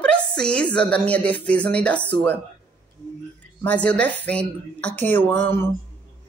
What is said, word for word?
precisa da minha defesa nem da sua. Mas eu defendo a quem eu amo,